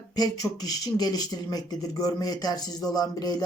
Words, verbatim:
pek çok kişi için geliştirilmektedir. Görme yetersizliği olan bireyler